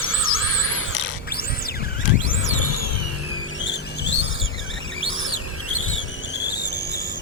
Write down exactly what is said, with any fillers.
(no speech)